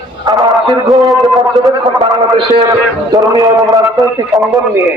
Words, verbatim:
আমার দীর্ঘ পর্যবেক্ষণ বাংলাদেশের ধর্মীয় এবং রাজনৈতিক অঙ্গন নিয়ে